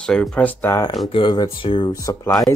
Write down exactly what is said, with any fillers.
So we press that and we go over to supplies.